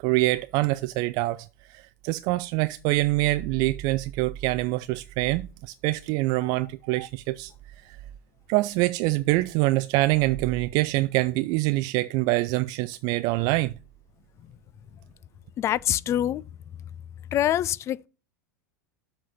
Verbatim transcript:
create unnecessary doubts. This constant exposure may lead to insecurity and emotional strain, especially in romantic relationships. Trust, which is built through understanding and communication, can be easily shaken by assumptions made online. That's true. Trust